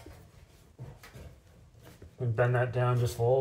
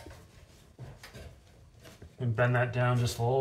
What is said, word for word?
And bend that down just a little.